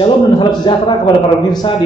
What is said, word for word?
Shalom dan salam sejahtera kepada para pemirsa di